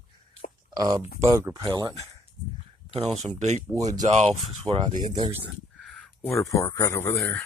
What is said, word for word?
uh, bug repellent. Put on some Deep Woods Off is what I did. There's the water park right over there.